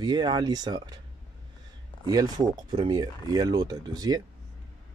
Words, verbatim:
على اليسار، هي الفوق بروميير هي اللوطة دوزيام،